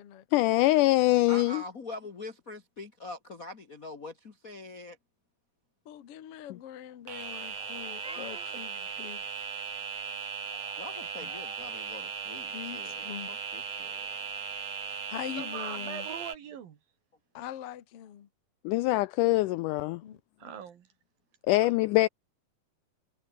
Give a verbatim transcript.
Hey. Uh-uh, whoever whispering, speak up, because I need to know what you said. Oh, give me a green bean right quick. Y'all can take your gum and go to sleep. How you doing? Baby, who are you? I like him. This our cousin, bro. Oh. Add me back.